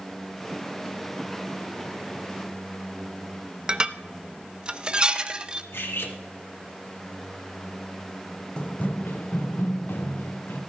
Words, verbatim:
(no speech)